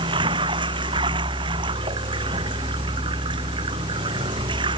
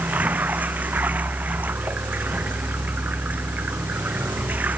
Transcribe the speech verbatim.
(no speech)